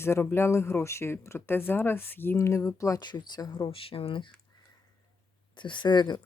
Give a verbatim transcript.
заробляли гроші. Проте зараз їм не виплачуються гроші у них. Це все